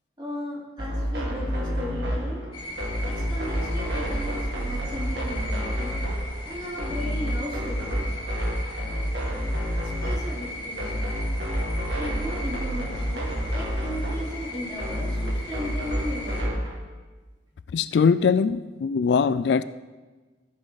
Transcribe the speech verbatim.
Uh, as we go for storytelling, it's continuously taking us from simple reality, and our brain loves stories, especially fiction. They grow information like increasing intervals to strengthening memory. Storytelling? Wow, that's